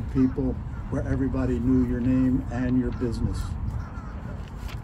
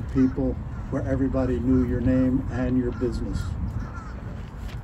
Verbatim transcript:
people where everybody knew your name and your business.